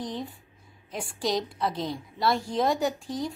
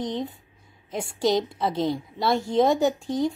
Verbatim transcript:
thief escaped again. Now here the thief